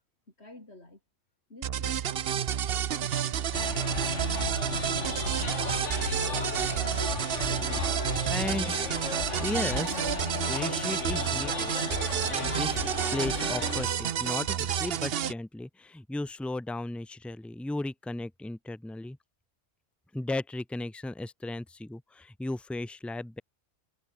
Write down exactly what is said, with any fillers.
Guide the life. This And yes, friendship is this place offers it not quickly but gently. You slow down naturally, you reconnect internally. That reconnection strengthens you. You face life